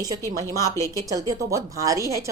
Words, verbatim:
परमेश्वर की महिमा आप लेके चलते हो तो बहुत भारी है।